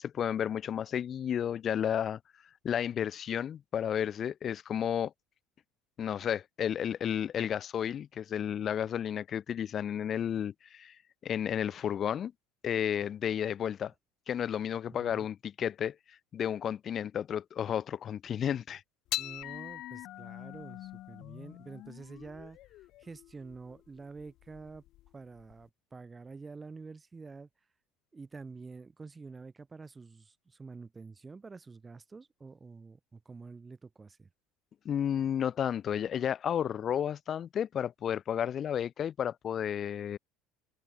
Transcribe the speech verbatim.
se pueden ver mucho más seguido, ya la, la inversión para verse es como, no sé, el, el, el, el gasoil, que es el- la gasolina que utilizan en el, en, en el furgón eh, de ida y vuelta, que no es lo mismo que pagar un tiquete de un continente a otro, a otro continente. No, pues claro, súper bien. Pero entonces ella gestionó la beca para pagar allá la universidad y también consiguió una beca para sus, su manutención, para sus gastos, o, o, o cómo le tocó hacer. Mm, No tanto, ella, ella ahorró bastante para poder pagarse la beca y para poder